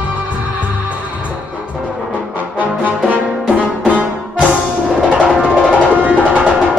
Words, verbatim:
(no speech)